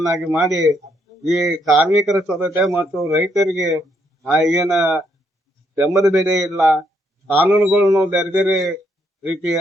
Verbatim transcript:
ಮಾಡಿ ಈ ಕಾರ್ಮಿಕರ ಸದಸ್ಯ ಮತ್ತು ರೈತರಿಗೆ ಏನ ಬೆಂಬಲ ಬೆಲೆ ಇಲ್ಲ, ಕಾನೂನುಗಳನ್ನು ಬೇರೆ ಬೇರೆ ರೀತಿಯ